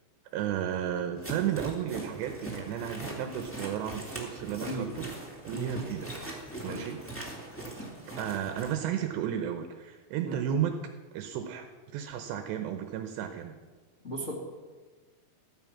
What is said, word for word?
آه فمن اول الحاجات يعني انا عندي تابلت صغيره عن الكورس اللي انا خدته اللي هي جديده ماشي. آه انا بس عايزك تقول لي الاول انت يومك الصبح بتصحى الساعه كام او بتنام الساعه كام؟ بص